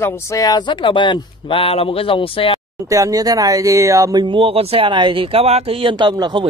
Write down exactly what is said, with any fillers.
Dòng xe rất là bền và là một cái dòng xe tiền như thế này thì mình mua con xe này thì các bác cứ yên tâm là không phải